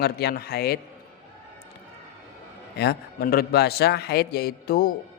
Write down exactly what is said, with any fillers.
pengertian haid. Ya, menurut bahasa haid yaitu